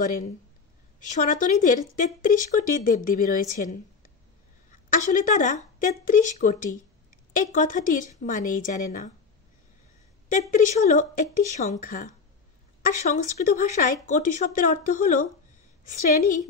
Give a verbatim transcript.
করেন। সনাতনীদের তেত্রিশ কোটি দেবদেবী রয়েছেন। আসলে তারা তেত্রিশ কোটি এ কথাটির মানেই জানে না। তেত্রিশ হলো একটি সংখ্যা, আর সংস্কৃত ভাষায় কোটি শব্দের অর্থ হলো শ্রেণী